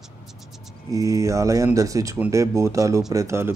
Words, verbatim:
ఈ ఆలయాన్ని దర్శించుకుంటే భూతాలు ప్రేతాలు